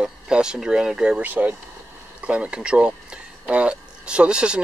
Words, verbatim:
passenger and a driver's side climate control. Uh, so this is an